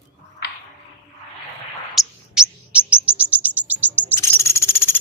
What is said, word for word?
(no speech)